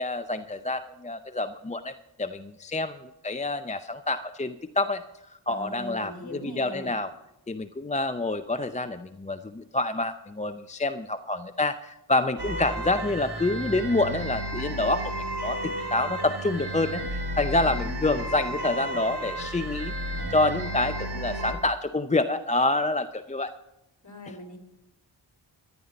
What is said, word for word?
a, dành thời gian, a, cái giờ muộn muộn ấy, để mình xem cái, a, nhà sáng tạo ở trên TikTok ấy, họ đang làm À, những cái hiểu video thế rồi. nào thì mình cũng, a, ngồi có thời gian để mình, ờ, dùng điện thoại mà, mình ngồi mình xem, mình học hỏi người ta. Và mình cũng cảm giác như là cứ đến muộn ấy là tự nhiên đầu óc của mình nó tỉnh táo, nó tập trung được hơn ấy. Thành ra là mình thường dành cái thời gian đó để suy nghĩ cho những cái, kiểu như là, sáng tạo cho công việc á. Đó, nó là kiểu như vậy. Rồi, mình